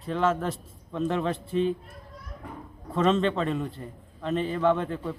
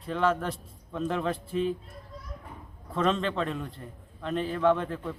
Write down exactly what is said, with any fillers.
છેલ્લા દસ પંદર વર્ષથી ખોરંભે પડેલું છે અને એ બાબતે કોઈ